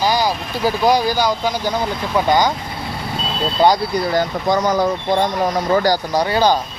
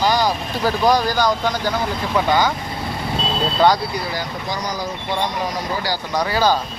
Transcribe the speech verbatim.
గుర్తు పెట్టుకో వీధా వస్తానే జనములు చెప్పట ట్రాఫిక్ ఇది ఎంత పొరమలో పొరంలో ఉన్నాం రోడ్డు వేస్తున్నారు ఇక్కడ